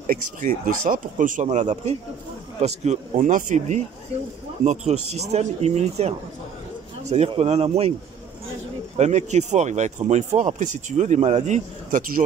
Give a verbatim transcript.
exprès de ça pour qu'on soit malade après, parce qu'on affaiblit notre système immunitaire. C'est-à-dire qu'on en a moins. Un mec qui est fort, il va être moins fort. Après, si tu veux, des maladies, tu as toujours